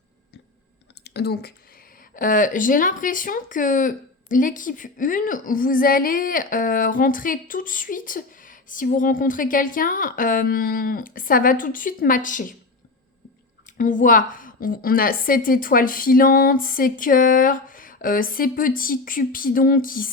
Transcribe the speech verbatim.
Donc, heu, j'ai l'impression que l'équipe un, vous allez, heu, rentrer tout de suite si vous rencontrez quelqu'un, hem, ça va tout de suite matcher. On voit, on on a cette étoile filante, ces cœurs, heu, ces petits cupidons qui